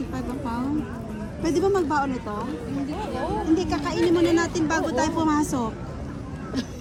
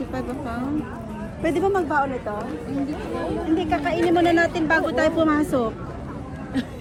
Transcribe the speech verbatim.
five a pound. Pwede ba magbaon ito? Hindi. Hindi, kakainin muna natin bago tayo pumasok.